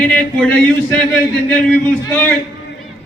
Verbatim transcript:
minute for the U seven and then we will start.